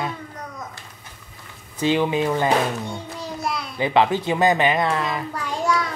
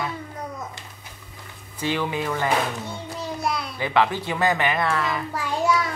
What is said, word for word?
Chiêu Miêu Làng. Để bà biết kêu mẹ mẹ à.